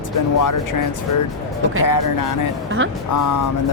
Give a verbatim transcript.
It's been water transferred, the okay. pattern on it, uh-huh. um, and the